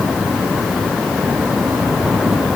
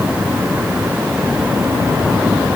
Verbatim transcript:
(no speech)